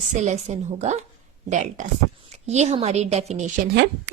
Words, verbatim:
से less N होगा delta से। ये हमारी डेफिनेशन है